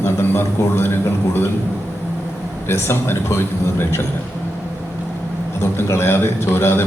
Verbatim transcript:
നടന്മാർക്കുള്ളതിനേക്കാൾ കൂടുതൽ രസം അനുഭവിക്കുന്നത് പ്രേക്ഷകരാണ്. അതൊട്ടും കളയാതെ ചോരാതെ